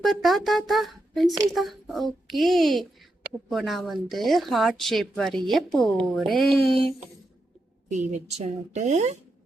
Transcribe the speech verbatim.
Paper தா தா pencil தா. ஓகே, இப்போ நான் வந்து ஹார்ட் ஷேப் வரைய போறேன். பி வச்சுட்டு